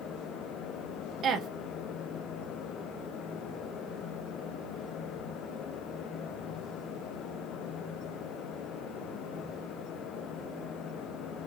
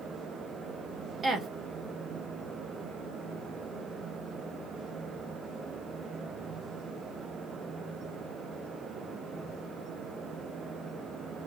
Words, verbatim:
F.